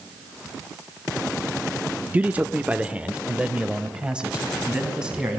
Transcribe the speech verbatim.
Judy took me by the hand and led me along a passage, and then at the staring